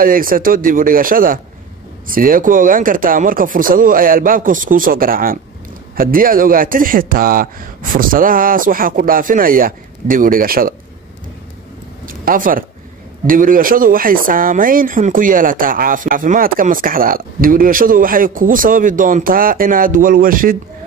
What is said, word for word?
adeegsato dib u dhigashada sidee ku ogaan kartaa marka fursaduhu ay albaabka ku soo garaacaan haddii aad ogaatid xitaa fursadahaas waxa ku dhaafinaya dib u dhigashada afar dib u dhigashadu waxay saameyn xun ku yeelataa caafimaadka maskaxdaada dib u dhigashadu waxay kugu sababi doontaa inaad walwashid